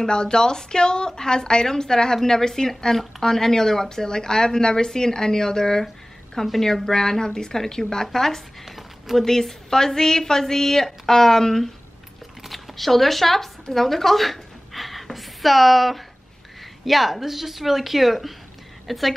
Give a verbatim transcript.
about. Dollskill has items that I have never seen an, on any other website. Like, I have never seen any other company or brand have these kind of cute backpacks with these fuzzy, fuzzy um, shoulder straps. Is that what they're called? So, yeah, this is just really cute. It's like